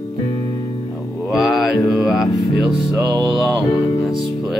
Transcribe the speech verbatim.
Why do I feel so alone in this place?